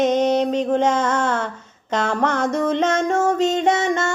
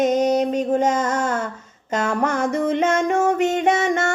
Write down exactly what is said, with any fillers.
మిగుల కామాదులను విడనా